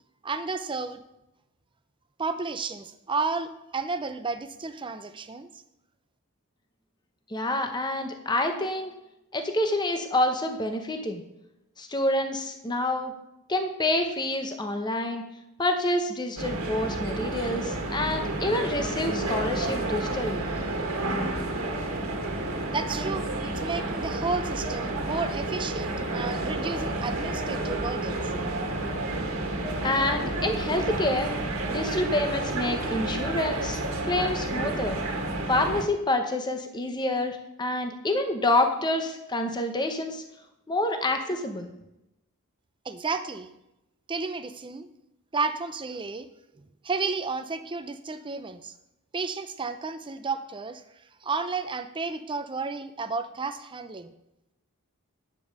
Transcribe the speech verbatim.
underserved populations, all enabled by digital transactions. Yeah, and I think education is also benefiting. Students now can pay fees online, purchase digital course materials, and even receive scholarship digitally. That's true, it's making the whole system more efficient and reducing administrative burdens. And in healthcare, digital payments make insurance claims smoother, pharmacy purchases easier, and even doctors' consultations more accessible. Exactly. Telemedicine platforms rely heavily on secure digital payments. Patients can consult doctors online and pay without worrying about cash handling.